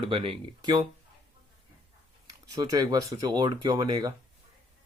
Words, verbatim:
बनेगी। क्यों? सोचो एक बार सोचो, ओड क्यों बनेगा?